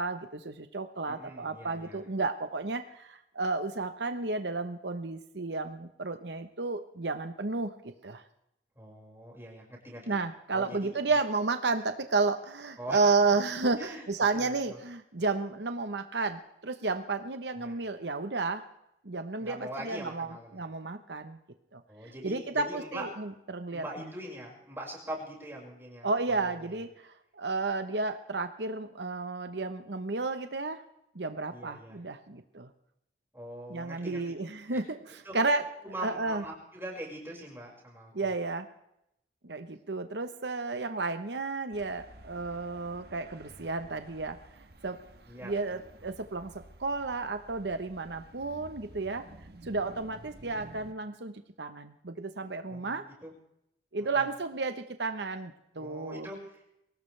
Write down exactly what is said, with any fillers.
gitu, susu coklat atau Mhm, iya apa gitu, iya. enggak. Pokoknya, eee, usahakan dia dalam kondisi yang perutnya itu jangan penuh gitu. Oh, iya iya, ngerti ngerti. Nah, Oh, kalau jadi begitu dia mau makan, tapi kalau, Oh. eee, Heeh misalnya nih heeh. jam enam mau makan, terus jam empatnya dia Iya. ngemil, ya udah jam enam Nggak dia mau pasti lagi dia ya nggak makan mau malam? nggak mau makan gitu. Oh, jadi Jadi kita jadi Mbak musti muter ngelihat Mbak itu. ituin ya, Mbak stop gitu ya mungkin ya? Oh iya, jadi, Oh. eee, dia terakhir, eee, dia ngemil gitu ya, jam Iya berapa, iya. udah gitu. Oh, Jangan ngerti ngerti. di Itu karena itu mam heeh. mama aku juga kayak gitu sih Mbak, sama aku. Iya ya, kayak gitu. Terus, eee, yang lainnya ya, eee, kayak kebersihan tadi ya, sep Iya dia, betul. eee, sepulang sekolah atau dari mana pun gitu ya, sudah otomatis dia akan langsung cuci tangan. Begitu sampai Oh, rumah, itu itu heeh. langsung dia cuci tangan, Oh, itu tuh.